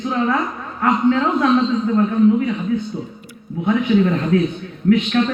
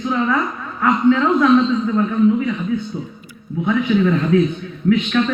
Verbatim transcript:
আপনারাও জান্নাতে যেতে পারেন, কারণ নবীর হাদিস তো বুখারী শরীফের হাদিস, মিশকাতে